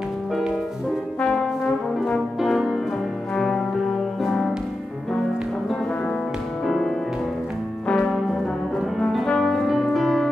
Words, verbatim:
(no speech)